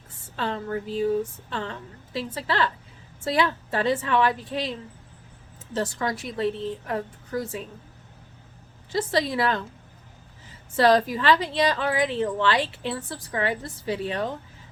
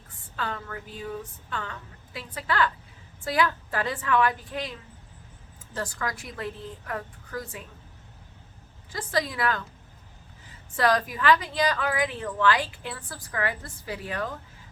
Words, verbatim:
um, reviews, um, things like that. So yeah, that is how I became the scrunchy lady of cruising. Just so you know. So if you haven't yet already, like and subscribe this video.